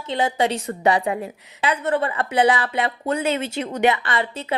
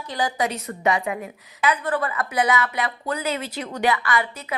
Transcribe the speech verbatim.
केलं तरी सुद्धा चालेल। त्याचबरोबर आपल्याला आपल्या कुलदेवीची उद्या आरती